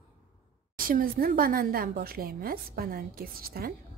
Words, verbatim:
İşimizni banandan boshlaymiz, banan kesishdan.